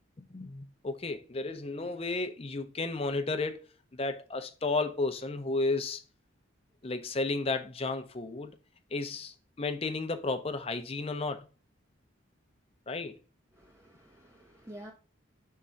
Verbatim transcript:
Okay, there is no way you can monitor it, that a stall person who is like selling that junk food is maintaining the proper hygiene or not, right? Yeah.